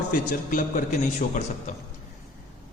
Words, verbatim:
Feature club करके नहीं show कर सकता।